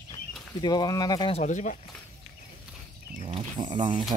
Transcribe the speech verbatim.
Jadi bapak menandatangani sesuatu sih Pak? Ya, orang